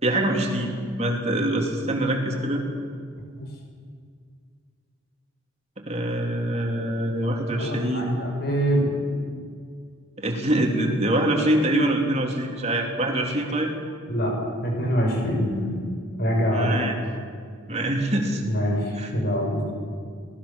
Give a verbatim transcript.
هي حاجة مش دين، ما ت- بس استنى ركز كده. آه واحد وعشرين. واحد وعشرين تقريبا ولا اتنين وعشرين، مش عارف. واحد وعشرين طيب. لا، اتنين وعشرين. راجع وراجع. ماشي. ماشي. ماشي كده واحد.